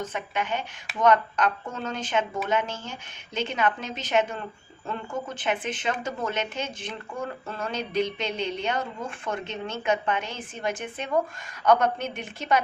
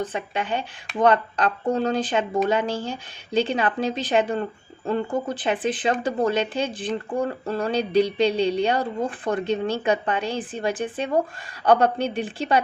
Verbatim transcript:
हो सकता है, वो आप आपको उन्होंने शायद बोला नहीं है, लेकिन आपने भी शायद उन उनको कुछ ऐसे शब्द बोले थे जिनको उन्होंने दिल पे ले लिया और वो फॉरगिव नहीं कर पा रहे हैं। इसी वजह से वो अब अपनी दिल की बात